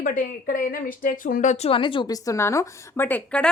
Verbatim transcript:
But ఎక్కడైనా mistakes ఉండొచ్చు అని చూపిస్తున్నాను. బట్ ఎక్కడ